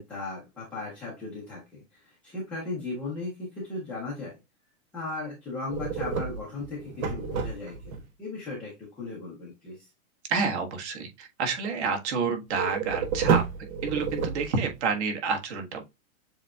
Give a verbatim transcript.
দাগ বা পায়ের ছাপ যদি থাকে, সে প্রাণীর জীবন নিয়ে কি কিছু জানা যায়? আর রং বা চামড়ার গঠন থেকে কিছু বোঝা যায় কিনা? এই বিষয়টা একটু খুলে বলবেন প্লিজ। হ্যাঁ, অবশ্যই। আসলে আঁচড়, দাগ আর ছাপ এগুলো কিন্তু দেখে প্রাণীর আচরণটা